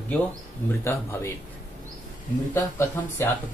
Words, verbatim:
यो मृतः भवेत्। मृतः कथं स्यात्